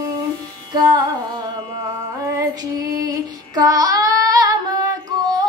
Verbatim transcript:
कामाक्षी काम